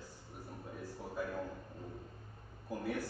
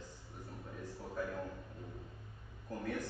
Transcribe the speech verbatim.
Por exemplo, eles colocariam o começo